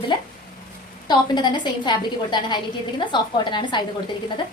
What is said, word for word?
ഇതിൽ ടോപ്പിന്റെ തന്നെ സെയിം ഫാബ്രിക് കൊടുത്താണ് ഹൈലൈറ്റ് ചെയ്തിരിക്കുന്നത്. സോഫ്റ്റ് കോട്ടൺ ആണ് സൈഡ് കൊടുത്തിരിക്കുന്നത്.